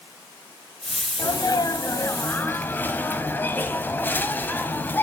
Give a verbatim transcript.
(no speech)